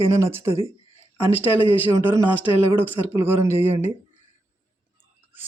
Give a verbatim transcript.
అయినా నచ్చుతుంది. అన్ని స్టైల్లో చేసే ఉంటారు, నా స్టైల్లో కూడా ఒకసారి పులిహోరను చేయండి.